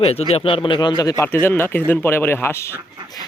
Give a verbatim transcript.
যদি আপনার মনে করেন যে আপনি পারতেছেন না, কিছুদিন পরে পরে হাঁস